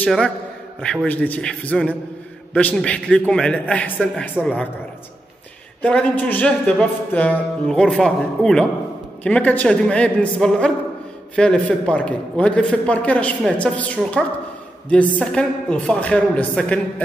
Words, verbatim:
الاشتراك راه حوايج اللي تيحفزونا باش نبحث لكم على احسن احسن العقارات. اذا غادي نتوجه دابا في الغرفه الاولى كما كتشاهدوا معايا. بالنسبه للارض فيها لافي باركي، وهذا لافي باركي راه شفناه حتى في الشقق ديال السكن الفاخر ولا السكن